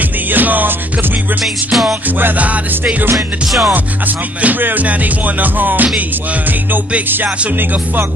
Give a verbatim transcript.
the alarm, cause we remain strong, whether out of state or in the charm. I speak the real, now they wanna harm me. Ain't no big shot, so nigga fuck